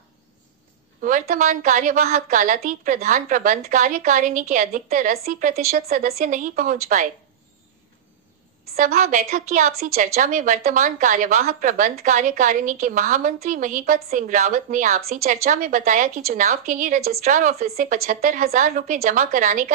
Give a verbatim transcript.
वर्तमान कार्यवाहक कालातीत प्रधान प्रबंध कार्यकारिणी के अधिकतर अस्सी प्रतिशत सदस्य नहीं पहुंच पाए। सभा बैठक की आपसी चर्चा में वर्तमान कार्यवाहक प्रबंध कार्यकारिणी के महामंत्री महिपत सिंह रावत ने आपसी चर्चा में बताया कि चुनाव के लिए रजिस्ट्रार ऑफिस से पचहत्तर हजार रुपए जमा कराने का